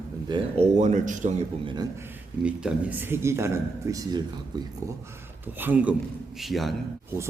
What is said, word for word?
그런데 오원을 추정해 보면은 이 밑담이 색이라는 뜻을 갖고 있고 또 황금, 귀한, 보석